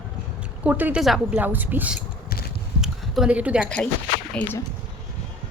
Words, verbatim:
করতে দিতে যাবো ব্লাউজ পিস, তোমাদেরকে একটু দেখাই। এই যে